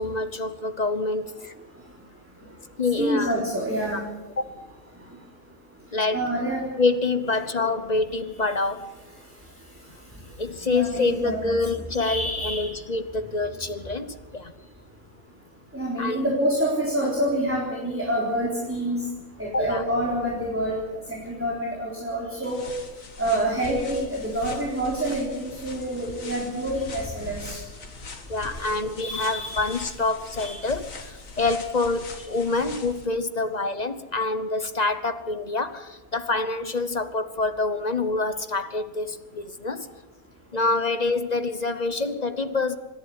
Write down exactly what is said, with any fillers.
much of the government scheme, Schemes uh, also, yeah. like Uh, yeah. Beti Bachao, Beti Padhao. It says Yeah, save making the girl awareness. child and educate the girl children. Yeah, Yeah, many in and the post office also we have many uh, girl schemes like, uh, yeah, all over the world. Central government also also uh, helping the government also helping to yeah, doing as well as yeah, and we have one stop center help for women who face the violence and the startup India, the financial support for the women who have started this business. Nowadays, the reservation thirty percent